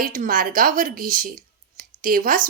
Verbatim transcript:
वाईट मार्गावर घेशील तेव्हाच